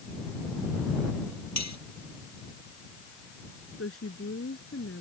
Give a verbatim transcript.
So she bruised the nose.